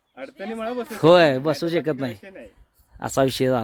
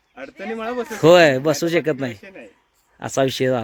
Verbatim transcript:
होय बसू शकत नाही असा विषय झाला.